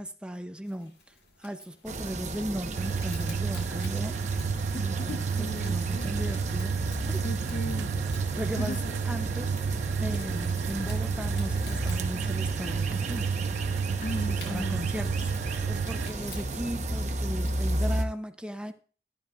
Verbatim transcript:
staio, sino a estos potreros del norte cuando los llevan como lo que pasa es que antes eh, en Bogotá no se prestaba mucho el estadio para conciertos, es porque los equipos, el, el drama que hay